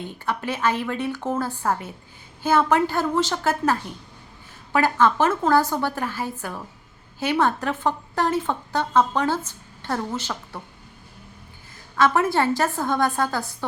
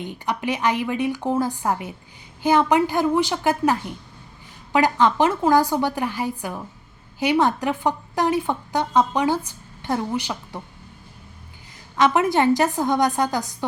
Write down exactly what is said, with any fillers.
आपले आईवडील कोण असावेत हे आपण ठरवू शकत नाही, पण आपण कुणासोबत राहायचं हे मात्र फक्त आणि फक्त आपणच ठरवू शकतो. आपण ज्यांच्या सहवासात असतो